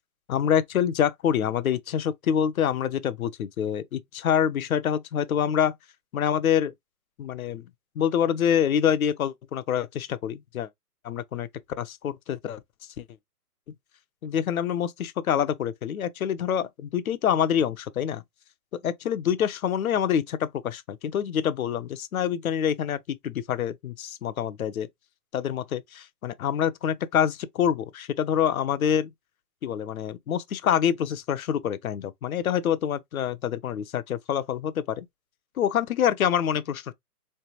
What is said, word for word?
আমরা অ্যাকচুয়ালি যা করি আমাদের ইচ্ছাশক্তি বলতে আমরা যেটা বুঝি যে ইচ্ছার বিষয়টা হচ্ছে হয়তোবা আমরা মানে আমাদের মানে বলতে পারো যে হৃদয় দিয়ে কল্পনা করার চেষ্টা করি যে আমরা কোন একটা কাজ করতে চাচ্ছি। যেখানে আমরা মস্তিষ্ককে আলাদা করে ফেলি। অ্যাকচুয়ালি ধরো দুই টাই তো আমাদেরই অংশ, তাই না? তো অ্যাকচুয়ালি দুই টার সমন্বয়ে আমাদের ইচ্ছাটা প্রকাশ পায়। কিন্তু ওই যে যেটা বললাম যে স্নায়ুবিজ্ঞানীরা এখানে আরকি একটু ডিফারেন্স মতামত দেয় যে তাদের মতে মানে আমরা কোন একটা কাজ যে করব সেটা ধরো আমাদের কি বলে মানে মস্তিষ্ক আগেই প্রসেস করা শুরু করে কাইন্ড অফ। মানে এটা হয়তোবা তোমার আ তাদের কোন রিসার্চ এর ফলাফল হতে পারে। তো ওখান থেকে আরকি আমার মনে প্রশ্ন